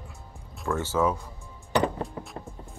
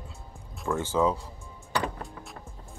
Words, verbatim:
Spray soft.